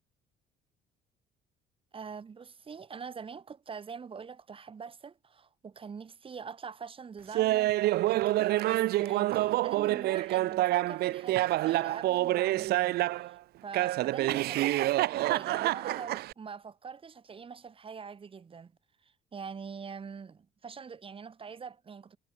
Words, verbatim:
أه بصي، انا زمان كنت زي ما بقولك كنت بحب ارسم، وكان نفسي اطلع فاشن ديزاينر Serio juego de وكده. remanche بس cuando vos, حاليا pobre دلوقتي مش percanta, بفكر في حاجه gambeteabas la ليها علاقه pobreza en بالفاشن. la casa de pensión. فدلوقتي حتى لو ما فكرتش هتلاقيني ماشيه في حاجه عادي جدا. يعني فاشن، يعني انا كنت عايزه، يعني كنت